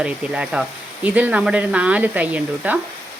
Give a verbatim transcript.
അറിയത്തില്ല കേട്ടോ. ഇതിൽ നമ്മുടെ ഒരു നാല് തൈ ഉണ്ട് കേട്ടോ.